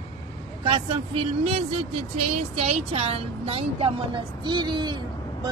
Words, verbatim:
ca să-mi filmez, uite ce este aici, înaintea mănăstirii,